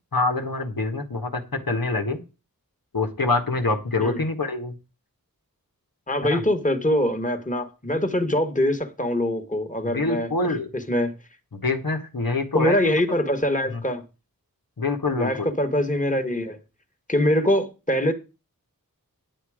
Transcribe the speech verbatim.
हाँ, अगर तुम्हारा बिजनेस बहुत अच्छा चलने लगे तो उसके बाद तुम्हें जॉब की जरूरत ही हम्म। नहीं पड़ेगी। हाँ है भाई, ना। तो फिर तो मैं अपना मैं तो फिर जॉब दे सकता हूँ लोगों को अगर मैं बिल्कुल। इसमें। बिजनेस यही तो तो है मेरा कि यही मतलब। पर्पस है लाइफ हम्म, का। बिल्कुल लाइफ का बिल्कुल। पर्पस ही मेरा यही है कि मेरे को पहले